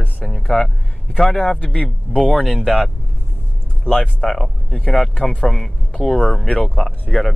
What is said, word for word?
and you kind you kind of have to be born in that lifestyle. You cannot come from poor or middle class. You gotta